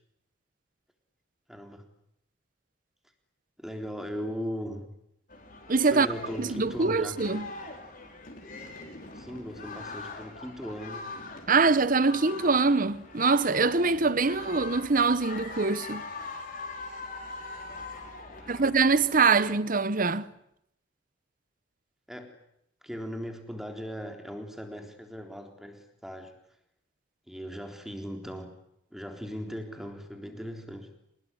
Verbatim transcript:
Caramba. Legal, eu. E você tá Pois é, eu tô no no começo do quinto ano já. curso? Sim, gostando bastante. Tô no quinto ano. Ah, já tá no quinto ano. Nossa, eu também tô bem no, no finalzinho do curso. Tá fazendo estágio, então, já. É, porque na minha faculdade é, é um semestre reservado para estágio. E eu já fiz então. Eu já fiz o intercâmbio, foi bem interessante.